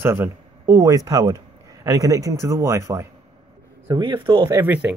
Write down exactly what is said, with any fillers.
seven, always powered, and connecting to the Wi-Fi. So we have thought of everything.